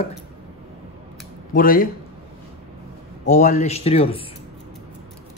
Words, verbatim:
Burayı ovalleştiriyoruz.